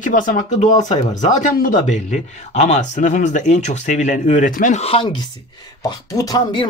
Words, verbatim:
İki basamaklı doğal sayı var. Zaten bu da belli. Ama sınıfımızda en çok sevilen öğretmen hangisi? Bak bu tam bir